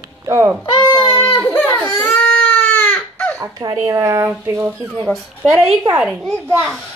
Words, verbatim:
Ó, a Karen, a Karen, ela pegou aqui esse negócio. Pera aí, Karen. Me dá.